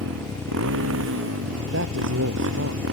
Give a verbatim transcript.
That is really fun.